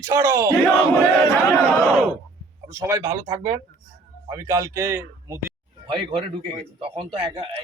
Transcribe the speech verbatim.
ছাড়ো, সবাই ভালো থাকবেন। আমি কালকে মোদি ভয়ে ঘরে ঢুকে গেছি, তখন তো একা